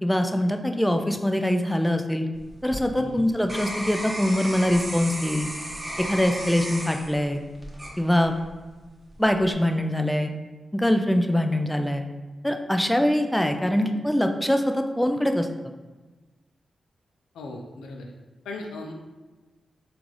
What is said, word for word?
किंवा असं म्हणतात ना, की ऑफिसमध्ये काही झालं असेल, तर सतत तुमचं लक्ष असतं, की आता फोनवर मला रिस्पॉन्स येईल. एखादं एस्केलेशन फाटलंय किंवा बायकोशी भांडण झालंय, गर्लफ्रेंडशी भांडण झालंय. तर अशा वेळी काय? कारण की मग लक्ष सतत फोनकडेच असतं. हो, बरोबर आहे. पण अं